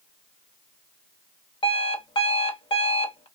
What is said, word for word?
(no speech)